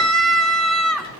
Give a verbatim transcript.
(no speech)